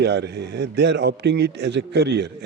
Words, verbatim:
आ रहे हैं, they are opting it as a career.